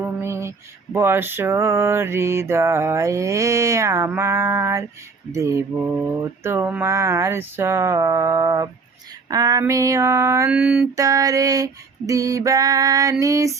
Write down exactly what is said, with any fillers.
তুমি বসো হৃদয়ে আমার, দেব তোমার সব। আমি অন্তরে দিবানিশি